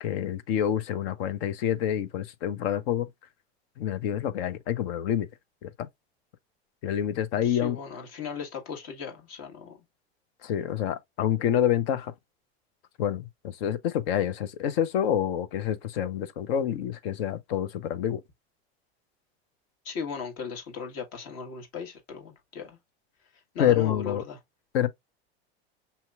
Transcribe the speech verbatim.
que el tío use una cuarenta y siete y por eso esté un fuera de juego. Mira, tío, es lo que hay. Hay que poner un límite. Ya está. Y el límite está ahí. Sí, aún... bueno, al final está puesto ya. O sea, no... Sí, o sea, aunque no de ventaja. Bueno, es, es, es lo que hay. O sea, es, es eso o que esto sea un descontrol y es que sea todo súper ambiguo. Sí, bueno, aunque el descontrol ya pasa en algunos países, pero bueno, ya... Nada pero, nuevo, la verdad. Pero